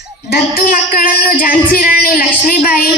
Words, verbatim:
ದತ್ತು ಮಕ್ಕಳನ್ನು ಝಾನ್ಸಿ ರಾಣಿ ಲಕ್ಷ್ಮೀಬಾಯಿ